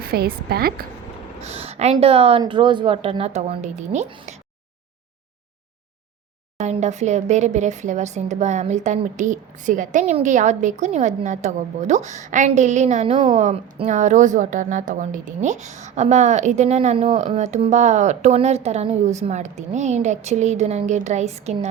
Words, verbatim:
Face pack and rose ವಾಟರ್ನ ತೊಗೊಂಡಿದ್ದೀನಿ. And ಫ್ಲೇ ಬೇರೆ ಬೇರೆ ಫ್ಲೇವರ್ಸಿಂದ ಬ ಮುಲ್ತಾನ್ ಮಿಟ್ಟಿ ಸಿಗುತ್ತೆ, ನಿಮಗೆ ಯಾವ್ದು ಬೇಕು ನೀವು ಅದನ್ನ ತೊಗೋಬೋದು. ಆ್ಯಂಡ್ ಇಲ್ಲಿ ನಾನು ರೋಸ್ ವಾಟರ್ನ ತೊಗೊಂಡಿದ್ದೀನಿ. ಇದನ್ನು ನಾನು ತುಂಬ ಟೋನರ್ ಥರನೂ ಯೂಸ್ ಮಾಡ್ತೀನಿ. ಆ್ಯಂಡ್ ಆ್ಯಕ್ಚುಲಿ ಇದು ನನಗೆ ಡ್ರೈ ಸ್ಕಿನ್